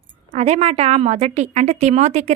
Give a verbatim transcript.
అదే మాట మొదటి అంటే తిమోతికి